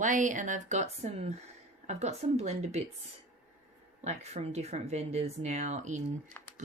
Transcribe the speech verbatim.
way, and I've got some I've got some blender bits like from different vendors now in